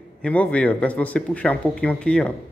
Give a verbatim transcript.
remover, ó. Basta você puxar um pouquinho aqui, ó.